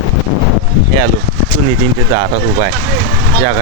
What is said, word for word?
हे आलो तुम्ही तीनच्या दारात उभा आहे.